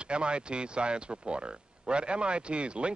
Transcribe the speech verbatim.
M I T science reporter. We're at M I T's Lincoln